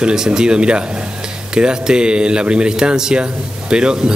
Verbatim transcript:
En el sentido, mirá, quedaste en la primera instancia, pero no